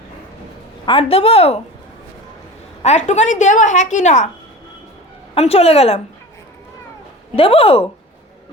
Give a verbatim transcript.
আর দেবো আর একটুখানি দেবো, হ্যাঁ কি না? আমি চলে গেলাম, দেবো।